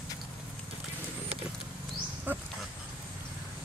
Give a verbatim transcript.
(no speech)